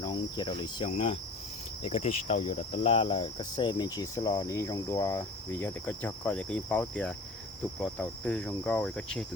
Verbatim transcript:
nông chỉ đầu lấy xong nè để có thể tàu vô đặt la là cái xe mình chỉ sờ lò ní trong đua vì giờ thì có cho coi để cái bao tiền tụt vào tàu tư trong go để có chết